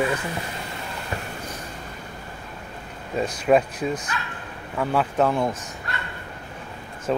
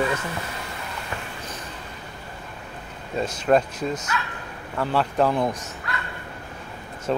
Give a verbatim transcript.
It isn't. There's Stretches and McDonald's. So